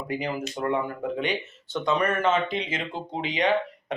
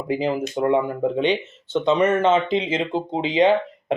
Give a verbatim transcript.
அப்படின்னே வந்து சொல்லலாம் நண்பர்களே. ஸோ தமிழ்நாட்டில் இருக்கக்கூடிய